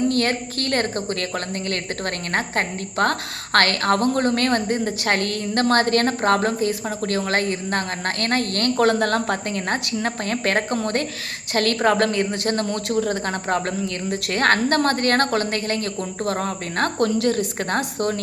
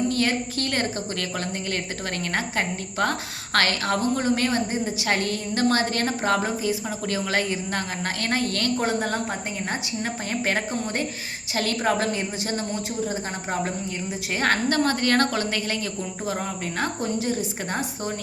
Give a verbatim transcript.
Year கீழே இருக்கக்கூடிய குழந்தைங்களை எடுத்துகிட்டு வரீங்கன்னா கண்டிப்பாக அவங்களுமே வந்து இந்த சளி இந்த மாதிரியான ப்ராப்ளம் ஃபேஸ் பண்ணக்கூடியவங்களாக இருந்தாங்கன்னா, ஏன்னா என் குழந்தெல்லாம் பார்த்தீங்கன்னா சின்ன பையன் பிறக்கும் போதே சளி ப்ராப்ளம் இருந்துச்சு, அந்த மூச்சு விடுறதுக்கான ப்ராப்ளம் இருந்துச்சு. அந்த மாதிரியான குழந்தைகளை இங்கே கொண்டு வரோம் அப்படின்னா கொஞ்சம் ரிஸ்க் தான். ஸோ